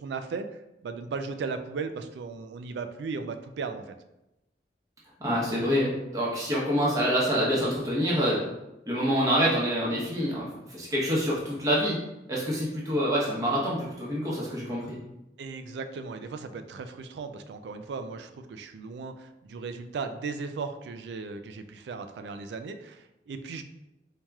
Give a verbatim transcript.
qu'on a fait, bah, de ne pas le jeter à la poubelle parce qu'on on n'y va plus et on va tout perdre, en fait. Ah, c'est vrai. Donc si on commence à la salle à bien s'entretenir, heu, le moment où on arrête, on est on est fini, hein. C'est quelque chose sur toute la vie. Est-ce que c'est plutôt, heu, ouais, c'est un marathon plutôt qu'une course à ce que j'ai compris? Exactement et des fois ça peut être très frustrant parce qu'encore une fois, moi je trouve que je suis loin du résultat des efforts que j'ai, heu, que j'ai pu faire à travers les années et puis je